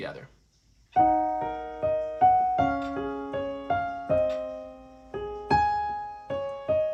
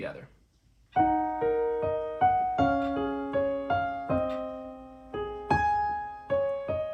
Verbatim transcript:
together.